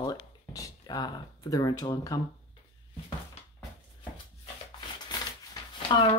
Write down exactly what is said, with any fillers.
uh, for the rental income. All